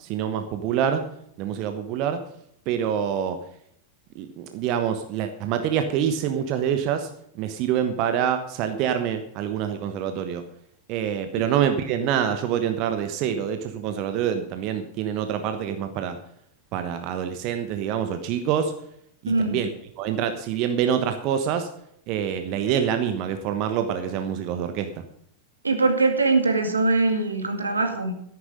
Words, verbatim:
sino más popular, de música popular, pero, digamos, las materias que hice, muchas de ellas, me sirven para saltearme algunas del conservatorio. Eh, pero no me piden nada, yo podría entrar de cero. De hecho, es un conservatorio que también tienen otra parte que es más para, para adolescentes, digamos, o chicos. Y también, entra, si bien ven otras cosas, eh, la idea es la misma, que es formarlo para que sean músicos de orquesta. ¿Y por qué te interesó el contrabajo?